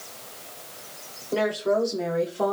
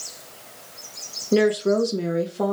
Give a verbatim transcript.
Nurse Rosemary